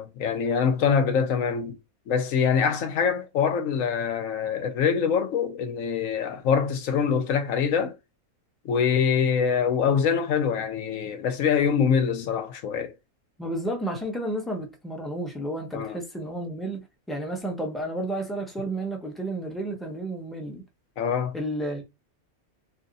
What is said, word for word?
يعني انا مقتنع بده تمام. بس يعني احسن حاجه في حوار ال- الرجل برضو ان حوار التستيرون اللي قلت لك عليه ده، و... واوزانه حلوه يعني، بس بيها يوم ممل الصراحه شويه. ما بالظبط، ما عشان كده الناس ما بتتمرنوش، اللي هو انت اه. بتحس ان هو ممل يعني. مثلا طب انا برضو عايز اسالك سؤال، بما انك قلت لي ان الرجل تمرين ممل، اه.